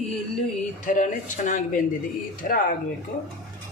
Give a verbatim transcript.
ಇಲ್ಲೂ ಈ ಥರನೇ ಚೆನ್ನಾಗಿ ಬೆಂದಿದೆ, ಈ ಥರ ಆಗಬೇಕು.